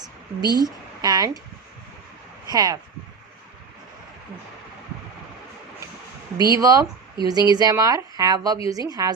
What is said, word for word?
be and have. Be verb using is M R, have verb using has